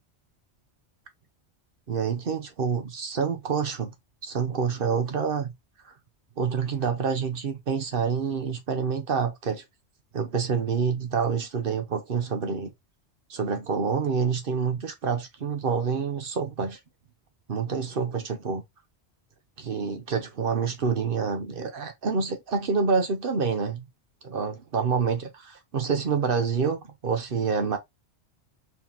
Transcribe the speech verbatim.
E aí tem, tipo, sancocho. Sancocho é outra, outro que dá pra gente pensar em experimentar, porque tipo, eu percebi e tal, eu estudei um pouquinho sobre, sobre a Colômbia e eles têm muitos pratos que envolvem sopas. Muitas sopas, tipo, que, que é tipo uma misturinha. Eu, eu não sei, aqui no Brasil também, né? Então, normalmente, não sei se no Brasil ou se é.